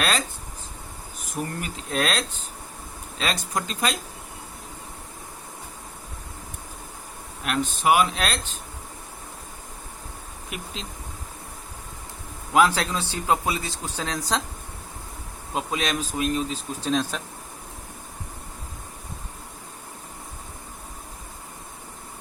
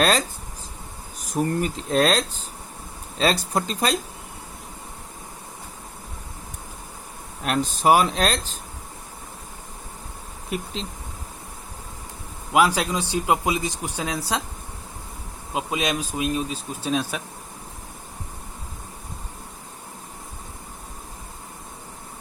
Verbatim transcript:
As Sumit as x forty five and son age fifteen. Once again you see properly this question answer. Properly I am showing you this question answer.